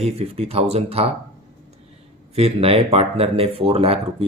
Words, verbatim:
ही fifty thousand था। फिर नए पार्टनर ने फोर लाख रुपीस